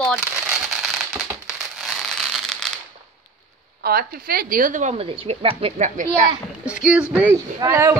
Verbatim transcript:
bod. Oh, I prefer the other one with its rip, rap, rip, rap, rip, yeah. rap. Excuse me. Right. Hello.